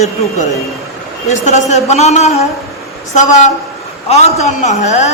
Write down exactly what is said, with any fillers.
To करेंगे। इस तरह से बनाना है। सवाल और जानना है